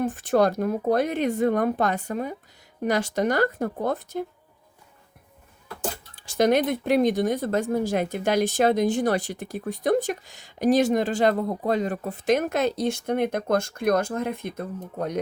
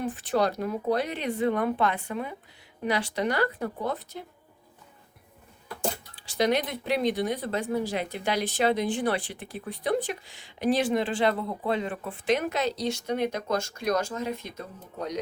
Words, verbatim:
в чорному кольорі з лампасами на штанах, на кофті. Штани йдуть прямі донизу без манжетів. Далі ще один жіночий такий костюмчик, ніжно-рожевого кольору ковтинка і штани також кльош в графітовому кольорі.